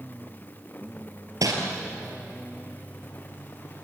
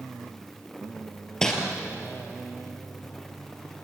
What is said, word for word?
(no speech)